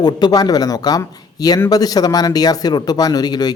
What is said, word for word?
ഒട്ടുപാലിൻ്റെ വില നോക്കാം. എൺപത് ശതമാനം ഡി ആർ സിയിൽ ഒട്ടുപാലിന് ഒരു കിലോയ്ക്ക്